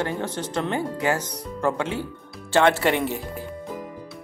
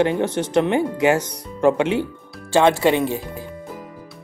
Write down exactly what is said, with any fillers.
करेंगे और सिस्टम में गैस प्रॉपर्ली चार्ज करेंगे।